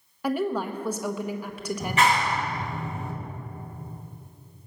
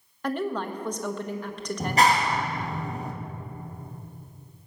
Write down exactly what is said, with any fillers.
A new life was opening up to Teddy.